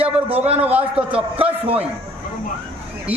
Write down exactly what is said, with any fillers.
પર ગોગાનો વાસ તો ચોક્કસ હોય.